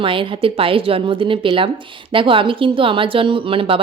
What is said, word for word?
মায়ের হাতের পায়েস জন্মদিনে পেলাম। দেখো আমি কিন্তু আমার জন্ম মানে বাবা